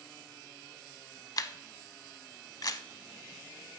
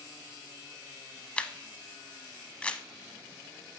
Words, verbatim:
(no speech)